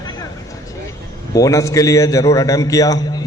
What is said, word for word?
Bonus के लिए जरूर अटेम्प्ट किया।